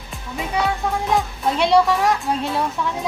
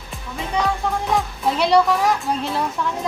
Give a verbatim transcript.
Okay ka sa kanila. Mag-hello ka nga. Mag-hello sa kanila.